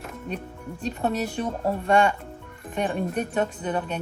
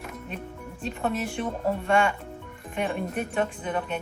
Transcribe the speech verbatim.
les dix premiers jours, on va faire une détox de l'organisme.